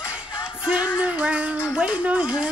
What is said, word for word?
Sitting around waiting on him.